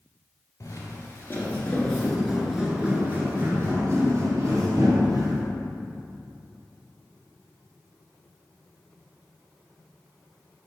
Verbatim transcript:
(no speech)